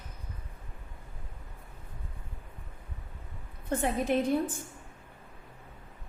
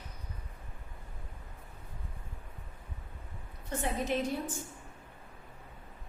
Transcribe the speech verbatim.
For Sagittarians,